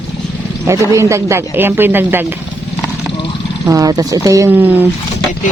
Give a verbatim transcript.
Ito po yung dagdag. Ayan po yung dagdag. Uh, tapos ito yung